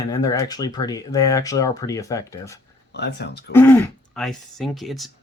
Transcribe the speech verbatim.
and they're actually pretty. They actually are pretty effective. Well, that sounds cool. I think it's